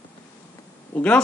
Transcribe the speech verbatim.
O graf